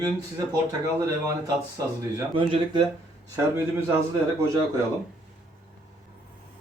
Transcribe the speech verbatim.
Bugün size portakallı revani tatlısı hazırlayacağım. Öncelikle şerbetimizi hazırlayarak ocağa koyalım.